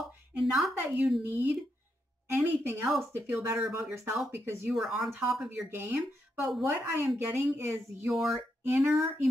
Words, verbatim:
And not that you need anything else to feel better about yourself because you were on top of your game. But what I am getting is your inner